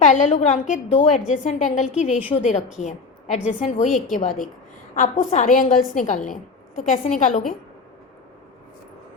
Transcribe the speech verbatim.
Parallelogram के दो adjacent angle की रेशियो दे रखी है, एडजेसेंट वही एक के बाद एक, आपको सारे एंगल्स निकालने हैं। तो कैसे निकालोगे?